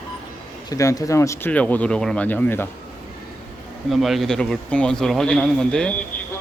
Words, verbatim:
최대한 퇴장을 시키려고 노력을 많이 합니다. 그냥 말 그대로 물품 건설을 확인하는 건데